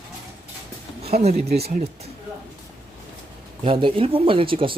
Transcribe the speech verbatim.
하늘이 늘 살렸다. 야, 너 일 분만 일찍 갔어.